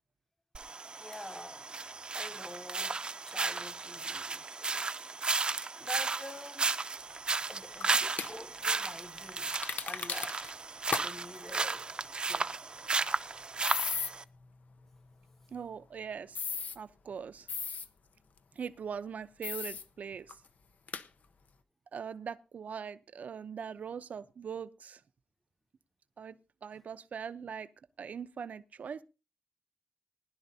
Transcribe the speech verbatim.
Yeah, I know childhood T V, but um, d- did you go to library a lot when you were a kid? Oh, yes, of course. It was my favorite place. Uh, the quiet, uh, the rows of books. Uh, It, uh, it was felt like uh, infinite choice.